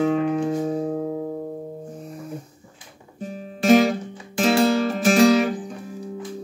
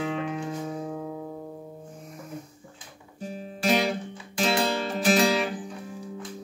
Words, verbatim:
(no speech)